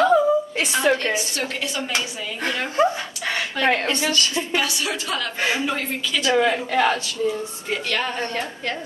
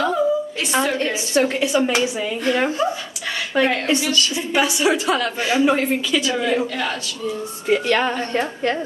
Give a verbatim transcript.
Oh, it's and so good. It's so good. It's amazing, you know? Like, right, it's the best hotel ever. I'm not even kidding no, right. you. It actually is. Yeah, yeah, yeah. yeah.